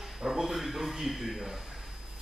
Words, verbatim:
Работали другие тренера.